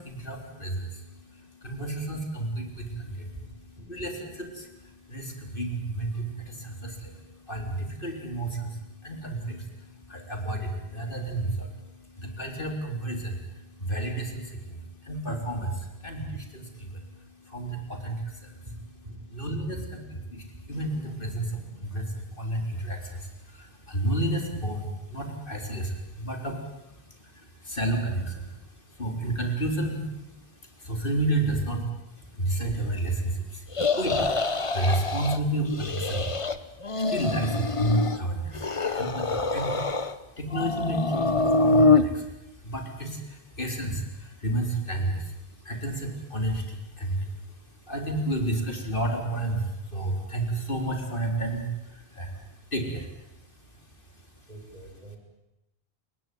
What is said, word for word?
interrupt presence. Conversations compete with content. Relationships risk being maintained at a surface level, while difficult emotions and conflicts are avoided rather than resolved. The culture of comparison, validation seeking, and performance can distance people from their authentic selves. Loneliness can increase even in the presence of aggressive online interactions. A loneliness born not of isolation but of shallow connection. So, in conclusion, social media does not decide our relationships. We do. The responsibility of connection still lies with awareness. Technology may change the form of connection, but its essence remains timeless. Attention, honesty, and care. I think we've discussed a lot of points. So, thank you so much for your time. And take care.